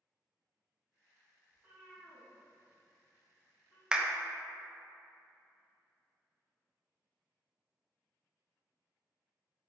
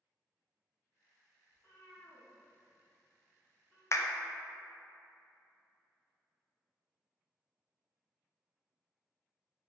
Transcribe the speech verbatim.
(no speech)